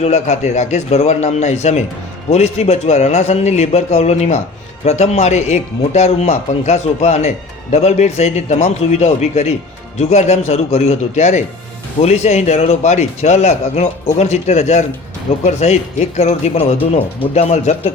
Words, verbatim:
જોલા ખાતે રાકેશ ભરવાડ નામના ઈસમે પોલીસથી બચવા રણાસણની લેબર કોલોનીમાં પ્રથમ માળે એક મોટા રૂમમાં પંખા, સોફા અને ડબલ બેડ સહિતની તમામ સુવિધાઓ ઊભી કરી જુગારધામ શરૂ કર્યું હતું. ત્યારે પોલીસે અહીં દરોડો પાડી છ લાખ ઓગણસિત્તેર હજાર રોકડ સહિત એક કરોડથી પણ વધુનો મુદ્દામાલ જપ્ત